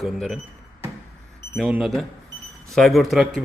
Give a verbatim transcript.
gönderin. Ne onun adı? Cybertruck gibi